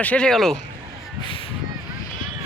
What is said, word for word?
শেষ হয়ে গেল।